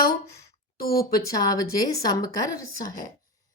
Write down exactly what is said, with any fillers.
ਧੂਪ ਛਾਵ ਜੇ ਸਮ ਕਰ ਰਸਾ ਹੈ।